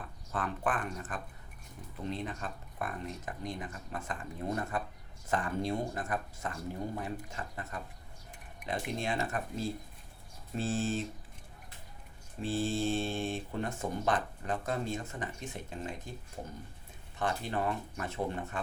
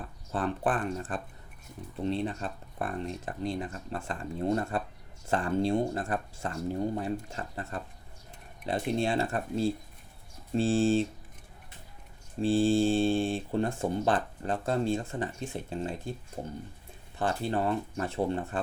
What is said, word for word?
ความกว้างนะครับตรงนี้นะครับกว้างนี้จากนี่นะครับมาสามนิ้วนะครับสามนิ้วนะครับสามนิ้วไม้บรรทัดนะครับแล้วทีนี้นะครับมีมีมีคุณสมบัติแล้วก็มีลักษณะพิเศษอย่างไรที่ผมพาพี่น้องมาชมนะครับ